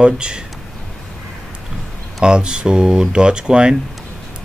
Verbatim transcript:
Doge, also Dogecoin,